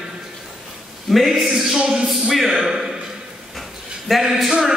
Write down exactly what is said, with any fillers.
makes his children swear that in turn